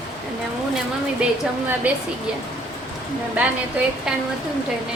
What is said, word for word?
અને હું ને મમ્મી બે જમવા બેસી ગયા. બાને તો એકટાણું હતું ને